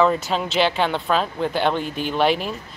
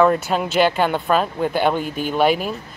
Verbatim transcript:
Power tongue jack on the front with L E D lighting.